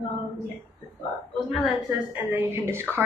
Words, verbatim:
Um, yeah, close my lenses and then you can discard